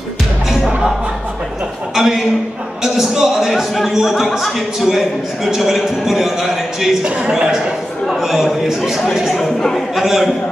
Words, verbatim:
I mean, at the start of this, when you all got skip to end, it's a good job I didn't put money on that, Jesus Christ. Oh, yes, I'm I know.